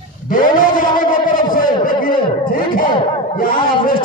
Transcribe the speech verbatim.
दोनों जिलों की तरफ से देखिए, ठीक है, यहाँ